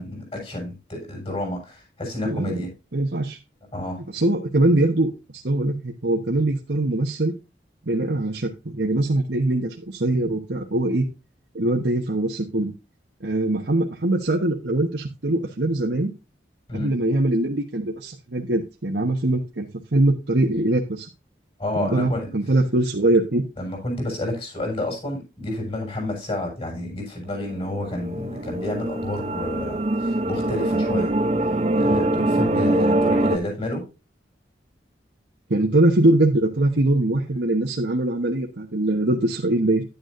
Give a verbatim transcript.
اكشن دراما، تحس انها كوميديا. ما ينفعش. اه بس هو كمان بياخدوا، اصل هو اقول لك حاجه، هو كمان بيختار الممثل بناء على شكله. يعني مثلا هتلاقي هنيدي عشان قصير وبتاع، هو ايه الواد ده ينفع ممثل كوميدي. آه محمد محمد سعد لو انت شفت له افلام زمان قبل ما يعمل الليمبي كان بيمثل حاجات جد. يعني عمل فيلم، كان في فيلم الطريق الإيلات مثلا، كان اه انا طالع كنت كان طالع في دور صغير فيه. لما كنت بسألك السؤال ده اصلا جه في دماغي محمد سعد، يعني جيت في دماغي ان هو كان كان بيعمل ادوار آه، مختلفة شوية. آه، بتقول فيلم آه، طريق العلاج ماله. كان طالع في دور جد، ده طالع في دور من واحد من الناس اللي عملوا العمليه بتاعت ال- ضد اسرائيل دي.